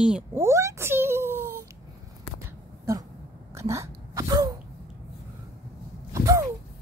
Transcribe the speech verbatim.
옳지. 너로 간다. 앞으로. 앞으로.